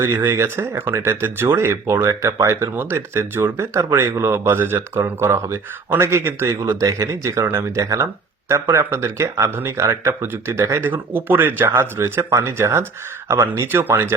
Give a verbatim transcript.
তৈরি হয়ে গেছে। এখন এটাতে জোরে বড় একটা পাইপের মধ্যে এটাতে জড়বে, তারপরে এগুলো বাজারজাতকরণ করা হবে। অনেকে কিন্তু এগুলো দেখেনি, যে কারণে আমি দেখালাম। তারপরে আপনাদেরকে আধুনিক আরেকটা প্রযুক্তি দেখাই। দেখুন উপরে জাহাজ রয়েছে, পানি জাহাজ, আবার নিচেও পানি জাহাজ।